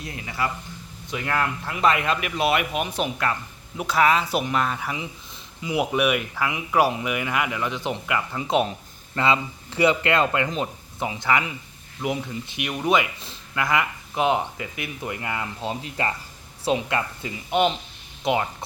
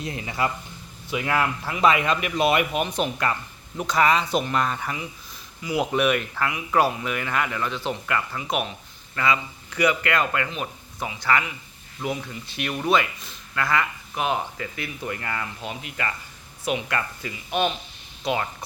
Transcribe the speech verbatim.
ที่เห็นนะครับสวยงามทั้งใบครับเรียบร้อยพร้อมส่งกลับลูกค้าส่งมาทั้งหมวกเลยทั้งกล่องเลยนะฮะเดี๋ยวเราจะส่งกลับทั้งกล่องนะครับเคลือบแก้วไปทั้งหมดสองชั้นรวมถึงชิลด้วยนะฮะก็เสร็จสิ้นสวยงามพร้อมที่จะส่งกลับถึงอ้อมกอด